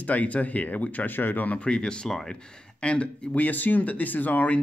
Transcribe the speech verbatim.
data here, which I showed on a previous slide, and we assumed that this is our